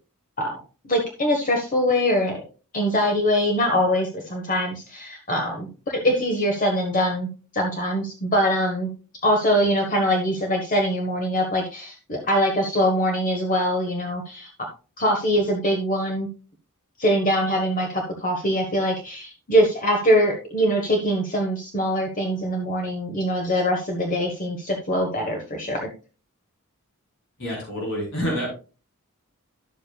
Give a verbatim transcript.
uh, like in a stressful way or an anxiety way, not always, but sometimes. Um, but it's easier said than done sometimes. But um, also, you know, kind of like you said, like setting your morning up. Like I like a slow morning as well. You know, uh, coffee is a big one. Sitting down, having my cup of coffee. I feel like just after, you know, taking some smaller things in the morning, you know, the rest of the day seems to flow better for sure.